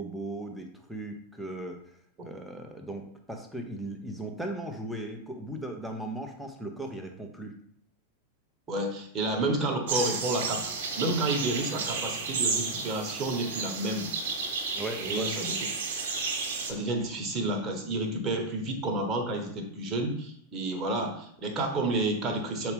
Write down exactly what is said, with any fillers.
robots, des trucs... Euh, euh, donc, parce qu'ils ils ont tellement joué qu'au bout d'un, d'un moment, je pense que le corps, il répond plus. Ouais, et là, même quand le corps répond, la cap... même quand il guérit, sa capacité de récupération n'est plus la même. Ouais, et ouais, ça devient, ça devient difficile. Là, ils récupèrent plus vite comme avant quand ils étaient plus jeunes. Et voilà, les cas comme les cas de Christian